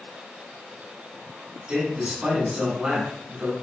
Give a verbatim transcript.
Did, despite himself, laugh.